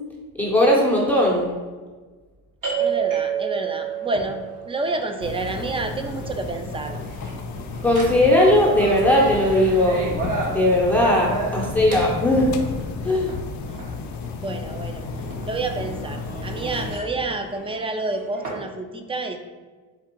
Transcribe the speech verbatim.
Y cobras un montón. Es verdad, es verdad. Bueno, lo voy a considerar, amiga, tengo mucho que pensar. Considéralo, de verdad te lo digo. De verdad, hacelo. Bueno, bueno, lo voy a pensar. Amiga, me voy a comer algo de postre, una frutita y